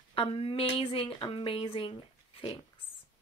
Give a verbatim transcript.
amazing, amazing things.